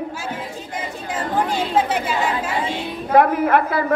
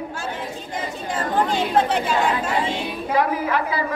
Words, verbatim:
Cita-cita Muni pekerjaan kami. Kami akan